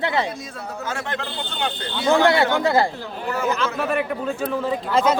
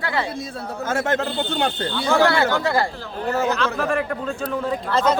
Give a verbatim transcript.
আরে ভাই প্রচুর মারছে। আপনাদের একটা ভুলের জন্য ওনারা